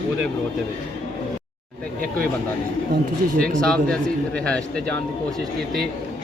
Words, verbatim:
ਉਹਦੇ ਵਿਰੋਧ ਦੇ ਵਿੱਚ ਤੇ ਇੱਕ ਵੀ ਬੰਦਾ ਨਹੀਂ। ਸਿੰਘ ਸਾਹਿਬ ਦੇ ਅਸੀਂ ਰਿਹਾਇਸ਼ ਤੇ ਜਾਣ ਦੀ ਕੋਸ਼ਿਸ਼ ਕੀਤੀ,